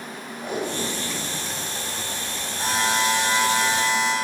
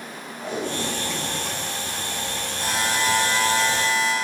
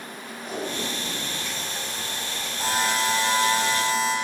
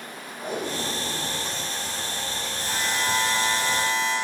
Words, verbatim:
(no speech)